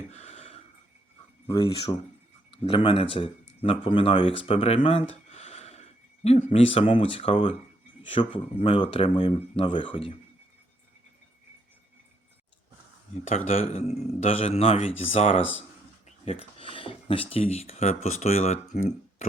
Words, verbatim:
вийшов. Для мене це, напоминаю, експеримент. І мені самому цікаво, що ми отримуємо на виході. І так, навіть навіть зараз, як настільки постояла